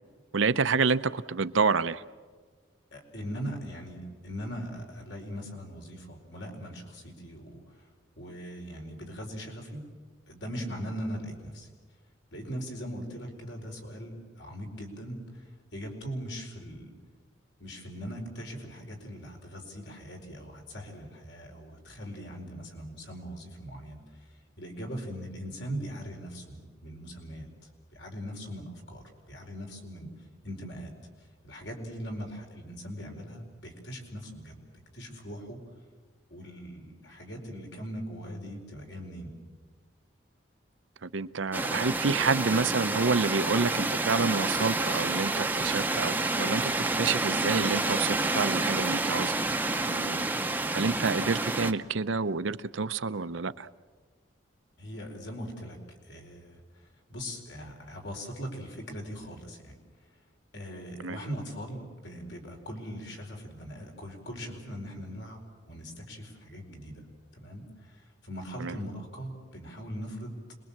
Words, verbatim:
ولقيت الحاجة اللي أنت كنت بتدوّر عليها. أ إن أنا يعني إن أنا أ ألاقي مثلًا وظيفة ملائمة لشخصيتي و ويعني بتغذّي شغفي، ده مش معناه إن أنا لقيت نفسي. لقيت نفسي زي ما قُلت لك كده ده سؤال عميق جدًا، إجابته مش في ال مش في إن أنا أكتشف الحاجات اللي هتغذّي لي حياتي أو هتسهّل الحياة أو هتخلّي عندي مثلًا مسمى وظيفي معيّن. الإجابة في إن الإنسان بيعرّي نفسه من مسميات، بيعرّي نفسه من أفكار، بيعرّي نفسه من انتماءات. الحاجات دي لمّا الح الإنسان بيعملها بيكتشف نفسه بجد، بيكتشف روحه والحاجات اللي كامنة جوّاه دي بتبقى جاية منين. طب أنت هل في حد مثلًا هو اللي بيقول لك أنت فعلًا وصلت أو إن أنت اكتشفت أو والّا أنت بتكتشف إزاي إن أنت وصلت فعلًا للحاجة اللي أنت عاوزها؟ هل أنت قدرت تعمل كده وقدرت توصل والّا لأ؟ هي زي ما قُلت لك آآ بُص، ه هابسّط لك الفكرة دي خالص يعني. آآ تمام. وإحنا أطفال ب بيبقى كل شغف البني آد كل كل شغفنا إن إحنا نلعب ونستكشف حاجات جديدة، تمام؟ في مرحلة تمام. المراهقة بنحاول نفرض